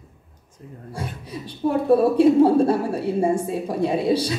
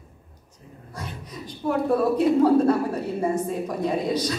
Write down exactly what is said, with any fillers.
Sportolóként mondanám, hogy innen szép a nyerés.